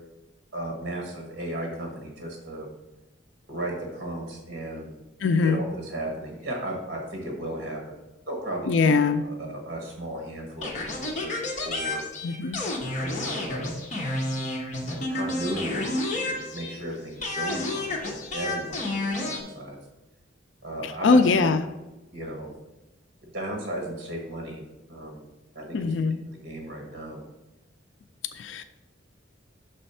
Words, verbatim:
a massive A I company just to write the prompts and get all Mhm. this happening. Yeah, I I think it will happen. There'll probably be Yeah. a a a small handful of companies or Mhm. some continuity to make sure everything is going fine, but everyone's gonna downsize. Uh, I Oh, think, yeah. you know, downsize and save money, um, I think is the name Mhm. of the game right now.